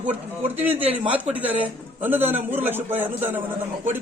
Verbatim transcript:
ಕೊಡ್ತೀವಿ ಅಂತ ಹೇಳಿ ಮಾತು ಕೊಟ್ಟಿದ್ದಾರೆ. ಅನುದಾನ ಮೂರು ಲಕ್ಷ ರೂಪಾಯಿ ಅನುದಾನವನ್ನು ನಮ್ಮ ಕೋಡಿ